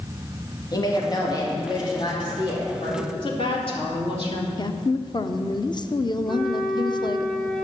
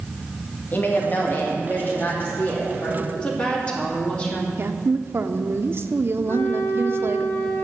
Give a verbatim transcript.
He may have known it, he just did not see it. It's a bad tone. Captain McFarland released the wheel long enough to hit his leg